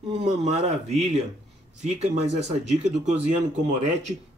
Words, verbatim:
uma maravilha. Fica mais essa dica do Cozinhando com Moretti.